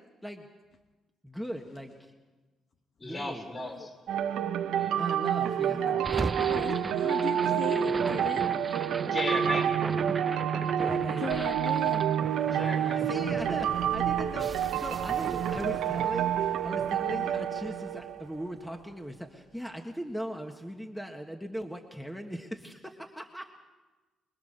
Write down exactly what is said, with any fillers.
like good, like love, yay. love. Ah, love, yeah. Jeremy. See, I, I didn't know. So I, I was telling, I was telling uh, Chiz, uh, we were talking, and we said, yeah, I didn't know. I was reading that, and I didn't know what Karen is.